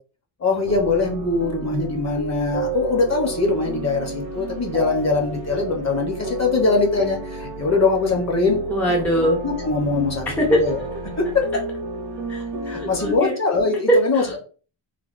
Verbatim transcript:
Oh iya boleh Bu, rumahnya di mana? Aku udah tahu sih rumahnya di daerah situ, tapi jalan-jalan detailnya belum tahu. Nanti kasih tahu tuh jalan detailnya. Ya udah dong aku samperin. Waduh. Nanti ngomong-ngomong sampai. Masih Oke. bocah loh itu hitungannya masih